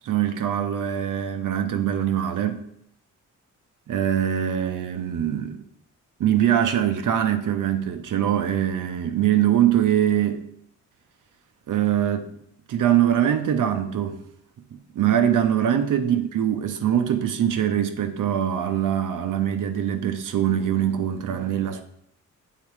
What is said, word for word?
No, il cavallo è veramente un bell'animale. Ehm, Mi piace il cane, che ovviamente ce l'ho, e mi rendo conto che eh, ti danno veramente tanto, magari danno veramente di più e sono molto più sinceri rispetto alla, alla media delle persone che uno incontra nella,